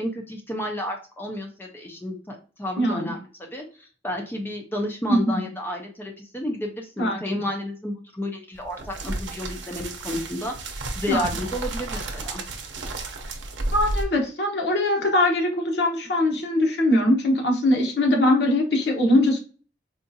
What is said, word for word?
en kötü ihtimalle artık olmuyorsa ya da eşinin ta tavrı da Yani. önemli tabii. Belki bir Hı hı. danışmandan ya da aile terapistine de gidebilirsiniz. Belki de. Kayınvalidenizin bu durumuyla ilgili ortak nasıl bir yol izlemeniz konusunda size Hı. yardımcı olabilir mesela. Yani, evet. Yani, oraya kadar gerek olacağını şu an için düşünmüyorum. Çünkü aslında eşime de ben böyle hep bir şey olunca